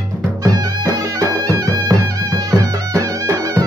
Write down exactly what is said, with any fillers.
(no speech)